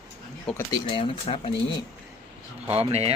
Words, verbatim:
ปกติแล้วนะครับอันนี้พร้อมแล้ว